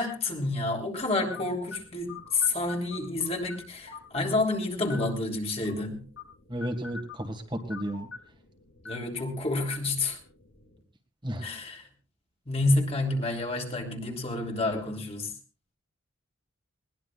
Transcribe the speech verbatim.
Yaktın ya. O kadar korkunç bir sahneyi izlemek aynı zamanda mide de bulandırıcı bir şeydi. Evet evet, kafası patladı ya. Evet, çok korkunçtu. Neyse kanki, ben yavaştan gideyim, sonra bir daha konuşuruz.